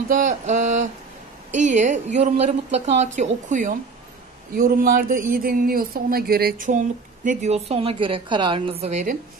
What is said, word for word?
da e, iyi. Yorumları mutlaka ki okuyun. Yorumlarda iyi deniliyorsa ona göre, çoğunluk ne diyorsa ona göre kararınızı verin.